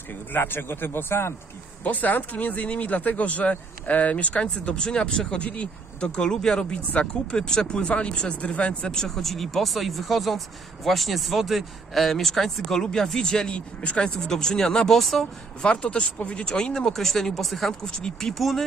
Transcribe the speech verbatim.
Dlaczego te bose Antki? Bose Antki między innymi dlatego, że e, mieszkańcy Dobrzynia przechodzili do Golubia robić zakupy, przepływali przez Drwęce, przechodzili boso i wychodząc właśnie z wody e, mieszkańcy Golubia widzieli mieszkańców Dobrzynia na boso. Warto też powiedzieć o innym określeniu bosych Antków, czyli pipuny.